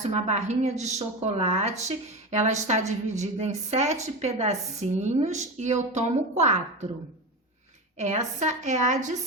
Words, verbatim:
Uma barrinha de chocolate, ela está dividida em sete pedacinhos e eu tomo quatro. Essa é a adição.